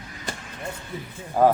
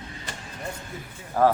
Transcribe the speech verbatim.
હા